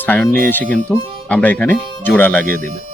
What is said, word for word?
ছায়ন নিয়ে এসে কিন্তু আমরা এখানে জোড়া লাগিয়ে দেব।